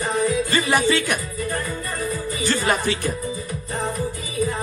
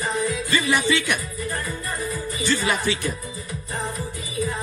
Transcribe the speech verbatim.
Vive l'Afrique! Vive l'Afrique!